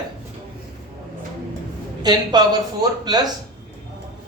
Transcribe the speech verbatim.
n power four plus